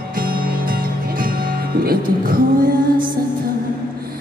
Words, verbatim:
Miệng tình khôi